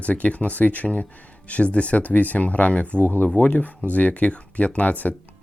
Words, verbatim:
з яких насичені шістдесят вісім грамів вуглеводів, з яких п'ятнадцять